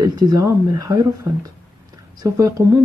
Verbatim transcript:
الالتزام من الهيروفانت. سوف يقومون